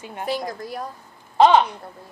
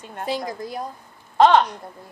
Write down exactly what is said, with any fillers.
Sing that. Sangaria. Ah!